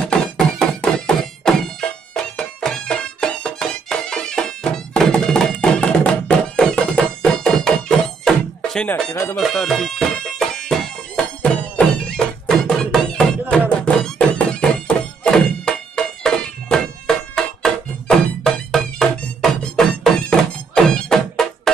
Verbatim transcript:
Cina, kira ada master di.